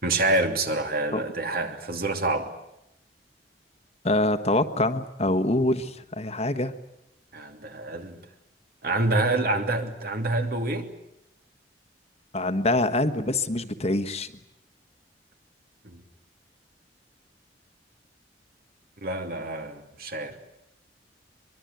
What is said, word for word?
مش عارف بصراحة، يعني دي حاجة فزورة صعبة. أتوقع أو أقول أي حاجة. عندها قلب. عندها قلب عندها عندها قلب وإيه؟ عندها قلب بس مش بتعيش. لا لا، مش عارف.